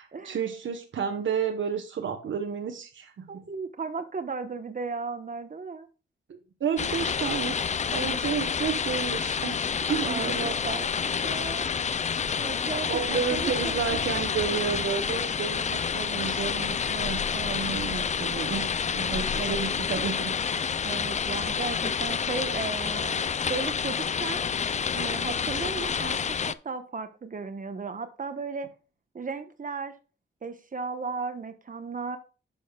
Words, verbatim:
Tüysüz, pembe, böyle suratları minicik. Ay, parmak kadardır bir de ya onlar, değil mi? dört beş tane. Ağzının içine sığmış. Ay, yok artık ya. Ay, gerçekten Onları beni çok temizlerken görüyor böyle. Onun görüntüsü evet, yani gerçekten şey, eee, böyle çocukken, eee, hatırlıyorum artık çok daha farklı görünüyordu. Hatta böyle renkler, eşyalar, mekânlar